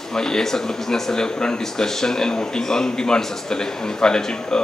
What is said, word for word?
मागीर हे सगळे बिझनेस जाल्या उपरांत discussion end voting on demands आसतले आनी फाल्यांची